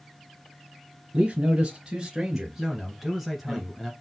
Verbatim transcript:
Leif noticed two strangers. No, no, do as I tell no. you. And I